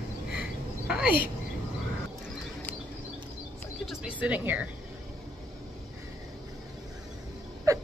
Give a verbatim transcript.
Hi. So I could just be sitting here.